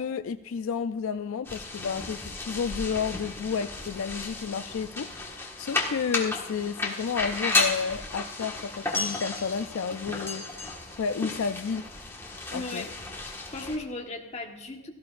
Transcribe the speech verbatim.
peu épuisant au bout d'un moment parce que bah, j'étais toujours dehors, debout, à écouter de la musique et marcher et tout. Sauf que c'est vraiment un jour euh, à faire quand on visite Amsterdam, c'est un jour où, ouais, où ça vit. Ouais. Franchement, je regrette pas du tout.